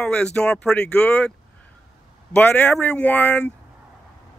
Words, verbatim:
is doing pretty good, but everyone